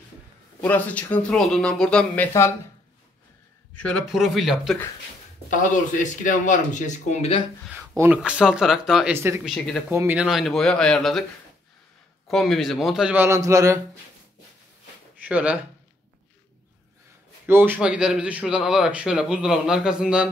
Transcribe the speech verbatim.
Burası çıkıntılı olduğundan buradan metal şöyle profil yaptık. Daha doğrusu eskiden varmış eski kombide. Onu kısaltarak daha estetik bir şekilde kombinin aynı boya ayarladık. Kombimizin montaj bağlantıları. Şöyle yoğuşma giderimizi şuradan alarak şöyle buzdolabının arkasından